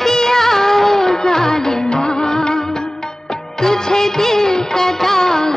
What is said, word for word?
दिया ओ जालिमा, तुझे दिल का दाग